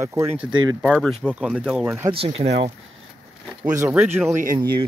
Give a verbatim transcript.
according to David Barber's book on the Delaware and Hudson Canal, was originally in use